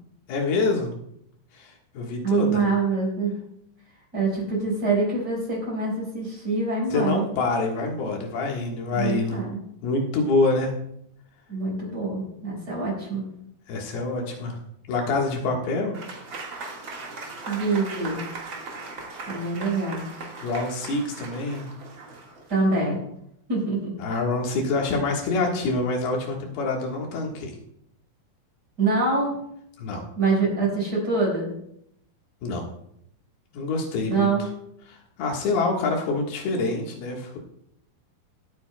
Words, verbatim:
É mesmo? Eu vi toda. Ah, meu Deus. É o tipo de série que você começa a assistir e vai Você não embora. para e vai embora, vai indo, vai Não indo. para. Muito boa, né? Muito boa. Essa é ótima. Essa é ótima. La Casa de Papel, Vivi. É bem legal. Round Six também. Também. A Round Six eu achei a mais criativa, mas a última temporada eu não tanquei. Não, Não, mas assistiu tudo? não. Não gostei muito. Não. Ah, sei lá, o cara ficou muito diferente, né? Ficou-